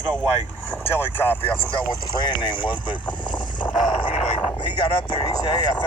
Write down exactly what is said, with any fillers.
Snow White telecopy. I forgot what the brand name was, but uh, anyway, he got up there. He said, "Hey, I found